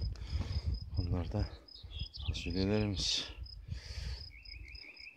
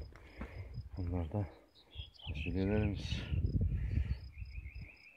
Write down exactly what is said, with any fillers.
Bunlar da fasulyelerimiz.